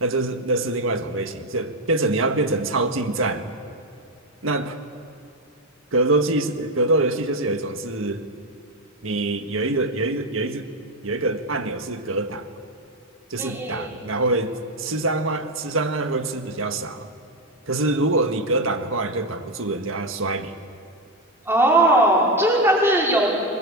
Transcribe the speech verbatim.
那这是那是另外一种类型，就变成你要变成超近战。那格斗技格斗游戏就是有一种是，你有一个有一个有一个有一个按钮是格挡，就是挡，然后会吃伤害吃伤害会吃比较少。可是如果你格挡的话，你就挡不住人家摔你。哦，就是它是有